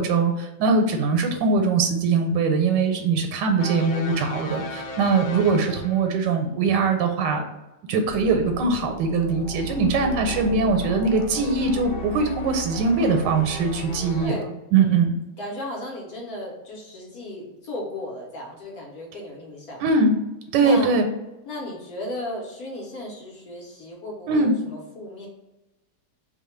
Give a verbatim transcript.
中，那只能是通过这种死记硬背的，因为你是看不见也摸不着的。那如果是通过这种 VR 的话，就可以有一个更好的一个理解，就你站在他身边，我觉得那个记忆就不会通过死记硬背的方式去记忆了。对，嗯嗯。感觉好像你真的就实际做过了这样，就是感觉更有印象。嗯，对那对。那你觉得虚拟现实学习会不会有什么嗯。负面